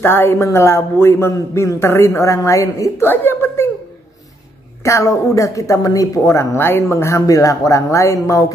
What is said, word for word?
tai, mengelabui, meminterin orang lain. Itu aja yang penting. Kalau udah kita menipu orang lain, mengambil hak orang lain, mau